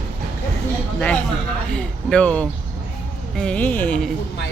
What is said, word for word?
ได้ดูนี่